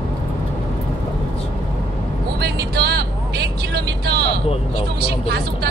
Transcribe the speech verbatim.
오백 미터 앞 백 킬로미터 이동식 과속단